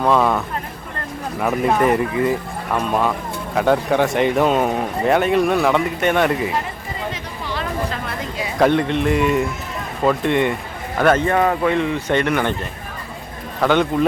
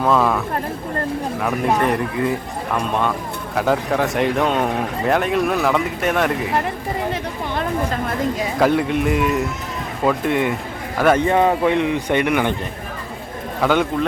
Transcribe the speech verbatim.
நடந்துக்கிட்டே இருக்குது. ஆமாம், கடற்கரை சைடும் வேலைகள் இன்னும் நடந்துக்கிட்டே தான் இருக்குது. கல் கல் போட்டு அது ஐயா கோயில் சைடுன்னு நினைக்கிறேன். கடலுக்குள்ளே